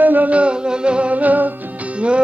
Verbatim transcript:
la la la la la.